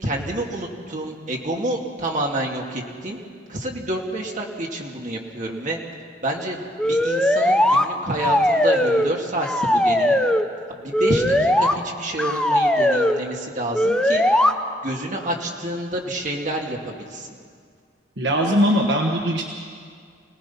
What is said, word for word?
kendimi unuttuğum, egomu tamamen yok ettiğim kısa bir dört beş dakika için bunu yapıyorum ve bence bir insanın günlük hayatında yirmi dört saatse bu deneyim, bir beş dakika hiçbir şey olmayı deneyimlemesi lazım ki gözünü açtığında bir şeyler yapabilsin. Lazım ama ben bunu